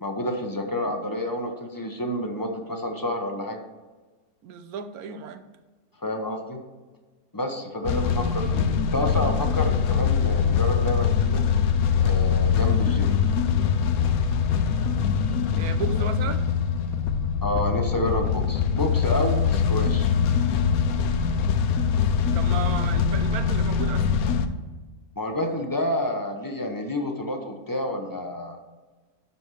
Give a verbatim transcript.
موجودة في الذاكرة العضلية أول ما بتنزل الجيم لمدة مثلا شهر ولا حاجة. بالظبط، ايوه معاك. فاهم قصدي؟ بس فده اللي بفكر فيه. أنت أصلا بفكر كمان تجرب لعبة جديدة آه، جنب الجيم. إيه، بوكس مثلا. اه نفسي أجرب بوكس بوكس أو سكواش. طب ما الب- البات اللي موجود اصلا. ما هو الباتل ده ليه يعني ليه بطولات وبتاع ولا